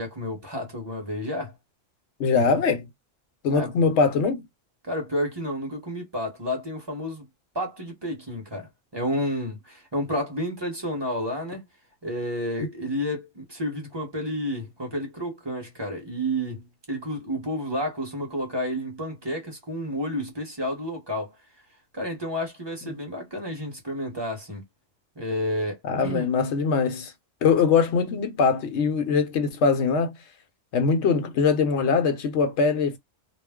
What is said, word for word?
Já comeu pato alguma vez já? Já, velho. Tu nunca Ah, comeu pato, não? cara, pior que não, nunca comi pato. Lá tem o famoso pato de Pequim, cara. É um, é um prato bem tradicional lá, né? É, ele é servido com a pele, com a pele crocante, cara. E ele, co- o povo lá costuma colocar ele em panquecas com um molho especial do local. Cara, então eu acho que vai ser bem bacana a gente experimentar assim. É, Ah, velho, massa demais. Eu, eu gosto muito de pato e o jeito que eles fazem lá é muito único. Tu já deu uma olhada? Tipo, a pele.